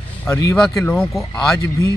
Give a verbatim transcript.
और रीवा के लोगों को आज भी